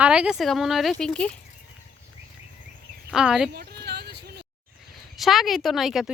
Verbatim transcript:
আড়াই গেছে কেমন হয় রে পিঙ্কি? আরে শাকই তো নাইকা তুই